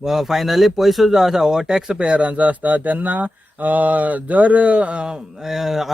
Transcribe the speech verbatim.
Finally पयसो जो आसा हो टॅक्स पेयरांचो आसता. तेन्ना जर